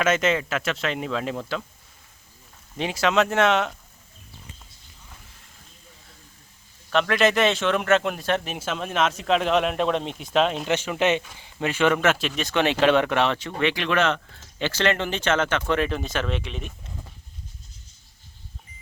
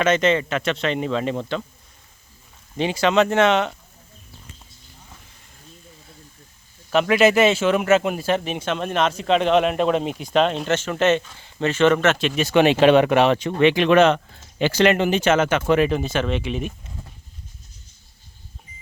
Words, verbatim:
ఇక్కడైతే టచ్అప్స్ అయింది బండి మొత్తం. దీనికి సంబంధించిన కంప్లీట్ అయితే షోరూమ్ ట్రాక్ ఉంది సార్. దీనికి సంబంధించిన ఆర్సీ కార్డు కావాలంటే కూడా మీకు ఇస్తా. ఇంట్రెస్ట్ ఉంటే మీరు షోరూమ్ ట్రాక్ చెక్ చేసుకొని ఇక్కడ వరకు రావచ్చు. వెహికల్ కూడా ఎక్సలెంట్ ఉంది, చాలా తక్కువ రేట్ ఉంది సార్ వెహికల్ ఇది.